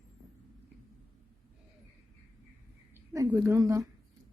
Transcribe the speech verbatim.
Tak wygląda